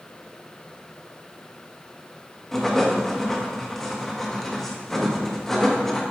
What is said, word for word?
(no speech)